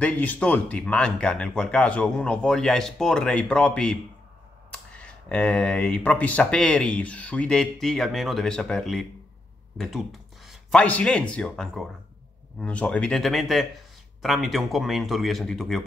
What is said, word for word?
degli stolti, manca nel qual caso uno voglia esporre i propri, eh, i propri saperi sui detti, almeno deve saperli del tutto. Fai silenzio ancora, non so, evidentemente tramite un commento lui ha sentito che io